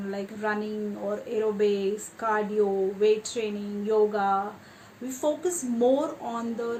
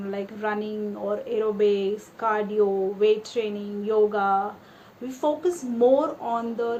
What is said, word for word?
like running or aerobics, cardio, weight training, yoga. We focus more on the